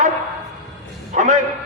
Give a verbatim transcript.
हमें